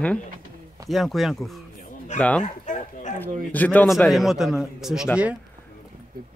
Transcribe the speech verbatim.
Mm-hmm. Янко Янков. Да. Жител на Белене. На имота на същия. Да.